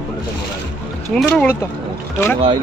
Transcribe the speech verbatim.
ചൂണ്ടയുടെ കൊളുത്താ